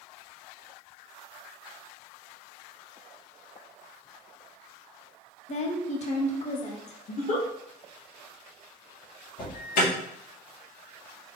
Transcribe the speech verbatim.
Then he turned to Cosette.